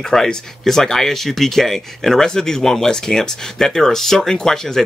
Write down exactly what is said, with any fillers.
Christ, just like I S U P K and the rest of these One West camps, that there are certain questions that